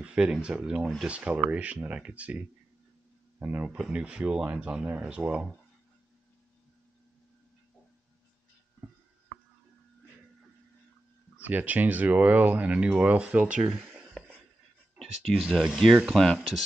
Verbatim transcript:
fittings. That was the only discoloration that I could see. And then we'll put new fuel lines on there as well. So yeah, change the oil and a new oil filter. Just used a gear clamp to